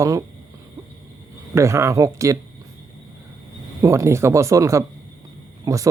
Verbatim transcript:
องได้ห้าหกเจ็ดงวดนี้ก็บ่ซ้นครับบ่ซ้น